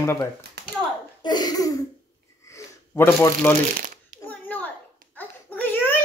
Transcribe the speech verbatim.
Camera back. No. What about Lolly?